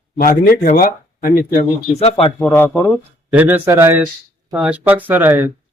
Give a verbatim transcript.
मागणी ठेवा आणि त्या गोष्टीचा पाठपुरावा करू. हेबे सर आहेत, अशफाक सर आहेत,